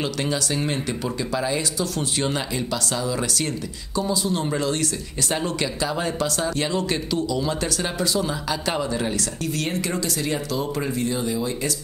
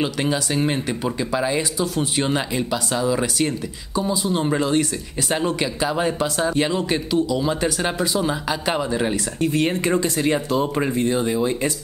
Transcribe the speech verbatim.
lo tengas en mente porque para esto funciona el pasado reciente. Como su nombre lo dice, es algo que acaba de pasar y algo que tú o una tercera persona acaba de realizar. Y bien, creo que sería todo por el video de hoy. Espero